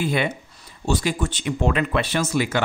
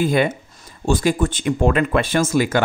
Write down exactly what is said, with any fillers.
है उसके कुछ इंपॉर्टेंट क्वेश्चंस लेकर